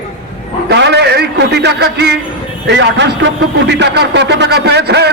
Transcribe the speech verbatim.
তাহলে এই কোটি টাকা কি এই আঠাশ লক্ষ কোটি টাকার কত টাকা পেয়েছেন?